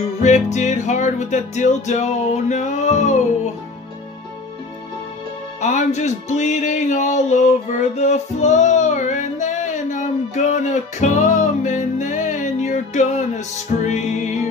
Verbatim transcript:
You ripped it hard with that dildo, no. I'm just bleeding all over the floor, and then I'm gonna come, and then you're gonna scream.